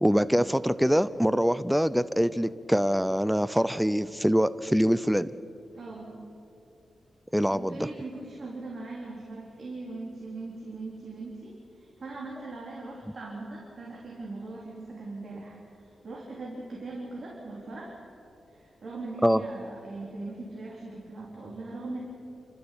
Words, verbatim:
وبعد كده فترة كده مرة واحدة جت قالت لك آه، أنا فرحي في الو... في اليوم الفلاني. اه. إيه العبط تقولي ده؟ انتي ما كنتيش موجوده معايا ومش عارف ايه، وانتي وانتي وانتي وانتي. فانا عملت اللي عليا، رحت عامه كنت عايزه احكي لك الموضوع ده عشان لسه كان امبارح. رحت كاتبه الكتاب وكده والفرح، رغم ان هي اه. يعني كلمتني بطريقه وحشه، عشان كده قعدت اقول لها رغم